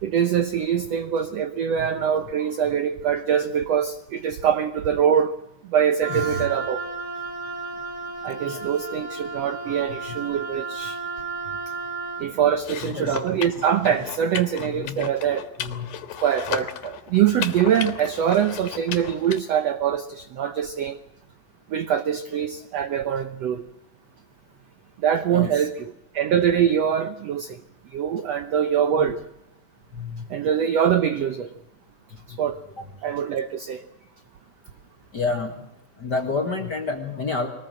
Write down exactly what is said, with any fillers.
It is a serious thing because everywhere now trees are getting cut just because it is coming to the road by a centimeter above. I guess those things should not be an issue in which deforestation should occur. Yes, sometimes certain scenarios that are there required, but you should give an assurance of saying that you will start afforestation, not just saying we'll cut these trees and we're going to grow. That won't Yes. help you. End of the day, you're losing. You and the your world. End of the day, you're the big loser. That's what I would like to say. Yeah, the government and many other